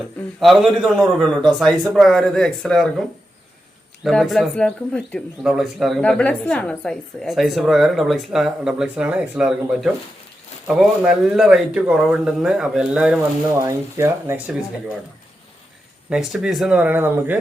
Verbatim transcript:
അറുന്നൂറ്റി തൊണ്ണൂറ് രൂപ ഉള്ളൂ കേട്ടോ. സൈസ് പ്രകാരം ഇത് എക്സലാർക്കും ഡബിൾ എക്സലാർക്കും പറ്റും. Double എക്സലാർക്കും double എക്സലാണ് size. സൈസ് പ്രകാരം ഡബിൾ എക്സൽ ഡബിൾ എക്സലാണ് എക്സലാർക്കും പറ്റും. അപ്പോൾ നല്ല റേറ്റ് കുറവുണ്ടെന്ന്. അപ്പോൾ എല്ലാവരും വന്ന് വാങ്ങിക്കുക. നെക്സ്റ്റ് പീസിലേക്ക് പോകണം. നെക്സ്റ്റ് പീസ് എന്ന് പറയുന്നത് നമുക്ക്